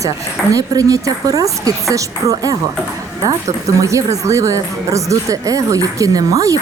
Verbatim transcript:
Неприйняття поразки – це ж про его. Да? Тобто моє вразливе, роздуте его, яке не має